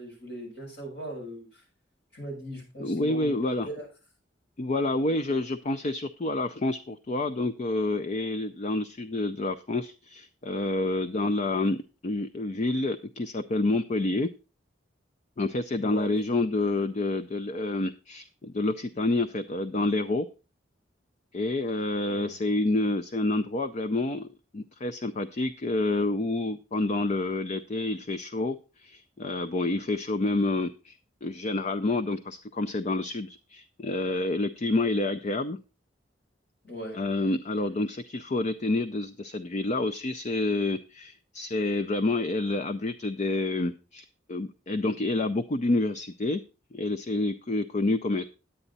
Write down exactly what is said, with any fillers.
Je voulais bien savoir, heu, tu m'as dit, je pense, Oui, oui, voilà. l'Angleterre. Voilà, oui, je, je pensais surtout à la France pour toi, donc, euh, et dans le sud de, de la France, euh, dans la euh, ville qui s'appelle Montpellier. En fait, c'est dans la Ouais, région de, de, de, l- euh, de l'Occitanie, en fait, euh, dans l'Hérault. Et euh, ouais, c'est une, c'est un endroit vraiment très sympathique euh, où pendant le, l'été, il fait chaud. Euh, bon, il fait chaud même euh, généralement, donc parce que comme c'est dans le sud, euh, le climat il est agréable. ouais, Euh, alors, donc, ce qu'il faut retenir de, de cette ville-là aussi, c'est, c'est vraiment, elle abrite des, euh, et donc, elle a beaucoup d'universités. Elle s'est co- connue comme